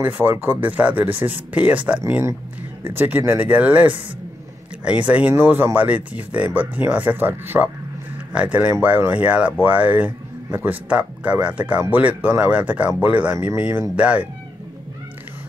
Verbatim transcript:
the Fall Cup, they start with this is pace. That means the chicken then they get less. And he said he knows somebody thief there, but he was set to a trap. I tell him, boy, you know, hear that boy, make we stop, because we are taking a bullet, don't we are taking a bullet, and we may even die.